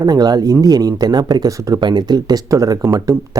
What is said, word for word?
காரணங்களால் இந்திய அணியின் தென்னாப்பிரிக்க சுற்றுப்பயணத்தில் டெஸ்ட் தொடருக்கு மட்டும்